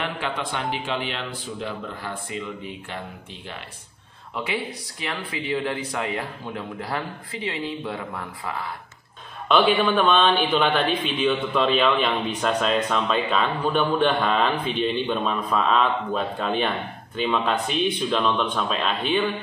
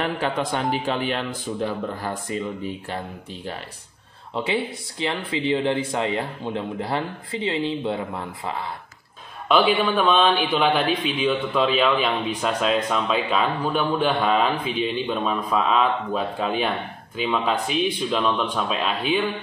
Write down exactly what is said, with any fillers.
Dan kata sandi kalian sudah berhasil diganti guys. Oke, sekian video dari saya. Mudah-mudahan video ini bermanfaat. Oke teman-teman, itulah tadi video tutorial yang bisa saya sampaikan. Mudah-mudahan video ini bermanfaat buat kalian. Terima kasih sudah nonton sampai akhir.